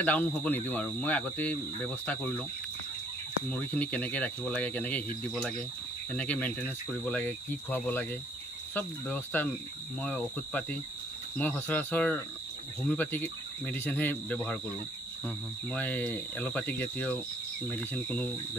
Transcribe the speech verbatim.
down হ'ব নিদিওঁ আৰু মই আগতে ব্যৱস্থা কৰি লওঁ মুৰ্গীখিনি কেনেকৈ ৰাখিব লাগে কেনেকৈ হিট দিব লাগে কেনেকৈ মেইনটেনেন্স কৰিব লাগে কি খুৱাব লাগে সব ব্যৱস্থা মই ঔষধ পাতি মই সচৰাচৰ হোমিওপ্যাথিক মেডিচিনহে ব্যৱহাৰ কৰোঁ মই এলোপ্যাথিক জাতীয় মেডিচিন কোনো